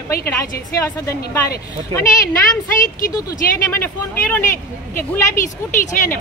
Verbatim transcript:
પૈકડા છે સેવા સદનની બહાર અને નામ સહિત કીધું તું, જેને મને ફોન કર્યો ને કે ગુલાબી સ્કૂટી છે ને